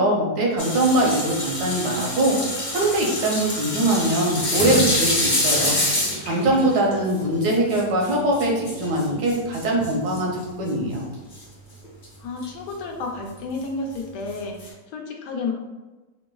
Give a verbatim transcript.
내 감정과 이유를 간단히 말하고 상대 입장을 존중하면 오해를 줄일 수 있어요. 감정보다는 문제 해결과 협업에 집중하는 게 가장 건강한 접근이에요. 아, 친구들과 갈등이 생겼을 때 솔직하게